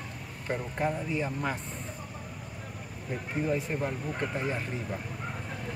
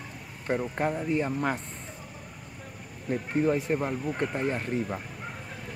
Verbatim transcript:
pero cada día más le pido a ese balbú que está ahí arriba